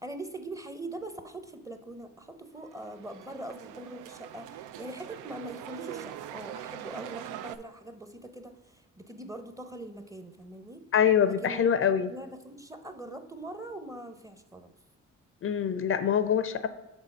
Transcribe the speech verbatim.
انا نفسي اجيب الحقيقي ده بس احطه في البلكونه، احطه فوق آه، ب- بره قصدي قدام الشقه. يعني حتت ما, ما يخليش الشقه، اه بحبه قوي. مثلا ازرع حاجات بسيطه كده بتدي برضو طاقه للمكان، فاهماني؟ ايوه بيبقى لكن حلو قوي. ان انا ادخله الشقه جربته مره وما نفعش خلاص. امم لا، ما هو جوه الشقه